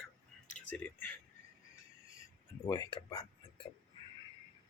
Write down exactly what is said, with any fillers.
ครับสิริมันโอ้ยกลับบ้านนะครับ